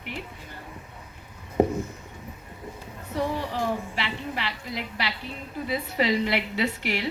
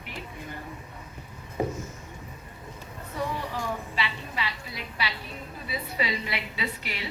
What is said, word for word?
So uh, backing back, like backing to this film, like this scale,